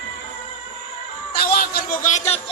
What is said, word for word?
Tawakan boga aja.